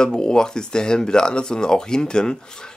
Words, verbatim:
beobachtet, ist der Helm wieder anders, sondern auch hinten